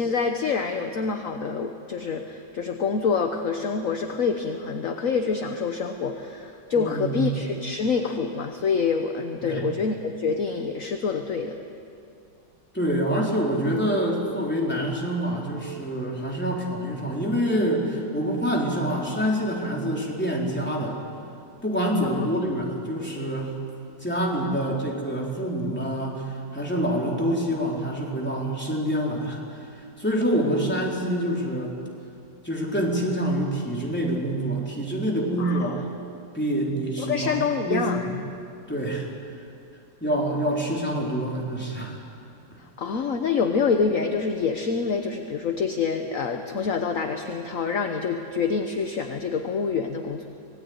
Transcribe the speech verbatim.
现在既然有这么好的，就是就是工作和生活是可以平衡的，可以去享受生活，就何必去吃那苦嘛？所以，嗯，对，我觉得你的决定也是做的对的。对，而且我觉得作为男生嘛，就是还是要闯一闯，因为我不怕你说啊，山西的孩子是恋家的，不管走多远，就是家里的这个父母呢，还是老人都希望还是回到身边来。所以说，我们山西就是就是更倾向于体制内的工作，体制内的工作比你我跟山东一样。对，要要吃香的多，反正是。哦，那有没有一个原因，就是也是因为就是比如说这些呃从小到大的熏陶，让你就决定去选了这个公务员的工作？